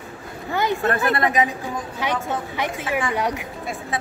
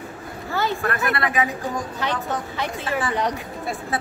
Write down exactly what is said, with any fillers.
Hi, say hi. Parang saan na lang ganit ko mo. Hi to, hi to your vlog.